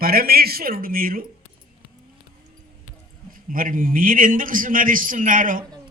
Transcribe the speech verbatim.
పరమేశ్వరుడు మీరు, మరి మీరెందుకు స్మరిస్తున్నారో